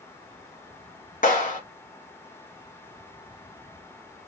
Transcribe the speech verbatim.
(no speech)